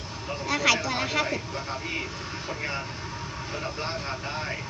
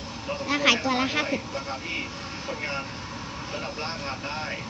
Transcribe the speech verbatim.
ขายตัวละห้าสิบราคาที่คนงานระดับล่างทานได้